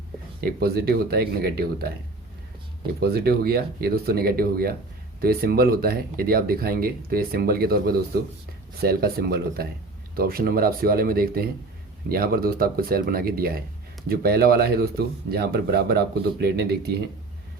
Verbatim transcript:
एक पॉजिटिव होता है, एक नेगेटिव होता है। ये पॉजिटिव हो गया, ये दोस्तों नेगेटिव हो गया। तो ये सिंबल होता है, यदि आप दिखाएंगे तो ये सिंबल के तौर पर दोस्तों सेल का सिंबल होता है। तो ऑप्शन नंबर आप सी वाले में देखते हैं, यहाँ पर दोस्तों आपको सेल बना के दिया है। जो पहला वाला है दोस्तों, जहाँ पर बराबर आपको दो प्लेटें दिखती हैं,